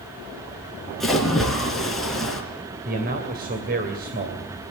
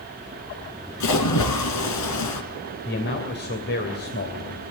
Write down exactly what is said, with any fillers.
The amount was so very small.